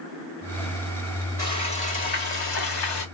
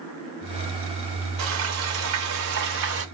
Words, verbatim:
(no speech)